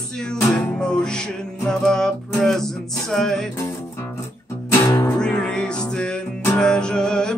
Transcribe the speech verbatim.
still in motion of our present sight, released in measure.